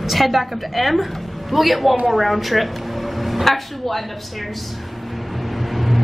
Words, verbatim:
Let's head back up to M. We'll get one more round trip. Actually, we'll end upstairs.